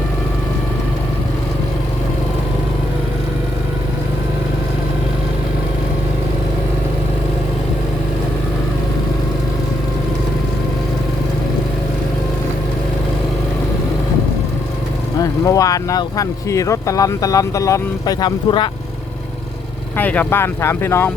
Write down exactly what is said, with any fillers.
เมื่อวานนะท่านขี่รถตะลอนตะลอนตะลอนไปทำธุระให้กับบ้านสามพี่น้อง